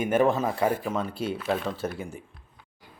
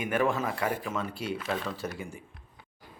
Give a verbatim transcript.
ఈ నిర్వహణ కార్యక్రమానికి వెళ్ళడం జరిగింది.